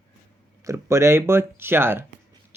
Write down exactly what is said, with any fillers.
तर पर्याय ब चार